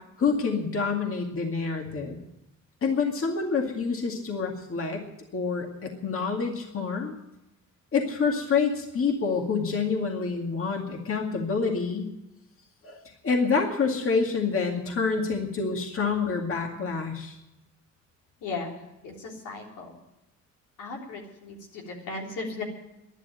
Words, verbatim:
who can dominate the narrative. And when someone refuses to reflect or acknowledge harm, it frustrates people who genuinely want accountability. And that frustration then turns into stronger backlash. Yeah, it's a cycle. Outrage leads to defensiveness,